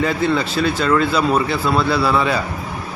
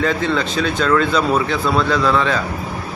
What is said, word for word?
जिल्ह्यातील नक्षली चळवळीचा म्होरक्या समजल्या जाणाऱ्या